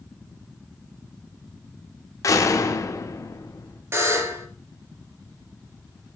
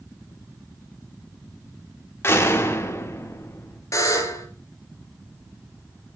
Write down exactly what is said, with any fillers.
(no speech)